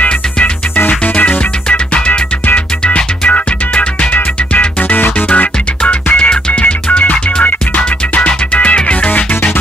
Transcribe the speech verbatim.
(no speech)